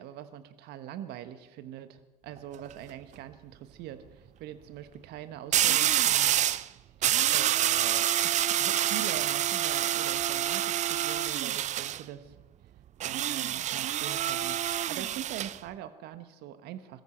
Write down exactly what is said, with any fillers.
aber was man total langweilig findet. Also was einen eigentlich gar nicht interessiert. Ich würde jetzt zum Beispiel keine Ausbildung von Spieler machen oder Informatik studieren, weil ich denke, das aber ich finde deine Frage auch gar nicht so einfach